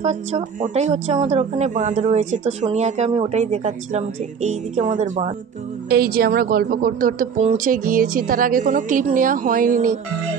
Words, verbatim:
পাচ্ছ ওটাই হচ্ছে আমাদের ওখানে বাঁধ রয়েছে। তো সোনিয়াকে আমি ওটাই দেখাচ্ছিলাম যে এই দিকে আমাদের বাঁধ। এই যে আমরা গল্প করতে করতে পৌঁছে গিয়েছি, তার আগে কোনো ক্লিপ নেওয়া হয়নি।